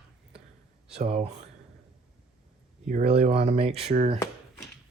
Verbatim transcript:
So you really want to make sure